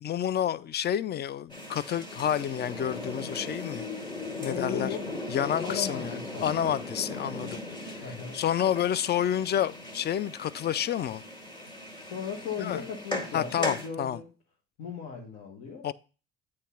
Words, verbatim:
Mumun o şey mi? O katı hâli mi yani gördüğümüz o şey mi? Ne derler? Yanan kısım yani. Ana maddesi anladım. Aynen. Sonra o böyle soğuyunca şey mi katılaşıyor mu? Sonra Değil soğuyunca mi? katılaşıyor. Ha tamam tamam. Yoğun mum haline alıyor. O